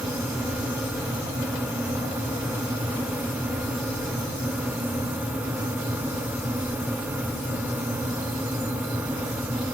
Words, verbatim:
(no speech)